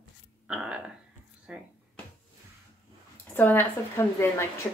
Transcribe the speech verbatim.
uh, sorry. So when that stuff comes in, like